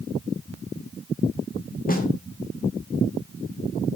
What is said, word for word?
(no speech)